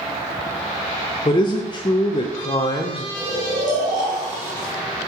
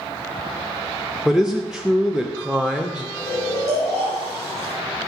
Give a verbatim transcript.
But is it true that crimes